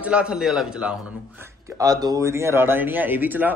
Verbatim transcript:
चला थल्ले वाला भी चला हुण उहनूं आ दो इहदियां राड़ां जिहड़ियां इह भी चला